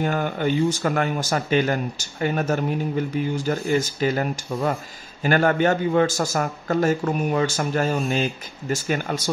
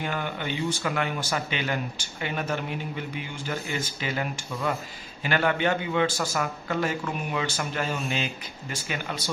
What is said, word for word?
Use कंदा आहियूं असां talent, in there meaning will be used as talent बाबा। हिन लाइ ॿिया बि वर्ड्स असां कल्ह हिकिड़ो मूं वर्ड सम्झायो नेक, दिस कैन आल्सो